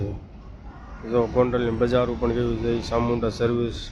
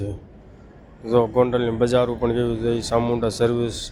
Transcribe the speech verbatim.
જો ગોંડલની બજારો પણ જોયું છે. ચામુંડા સર્વિસ